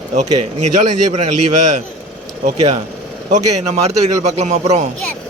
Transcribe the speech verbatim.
Okay, நீங்கள் ஜாலியாக enjoy பண்ணுங்கள் லீவை. ஓகே ஓகே நம்ம அடுத்த வீடியோவில் பார்க்கலாமா அப்புறம்?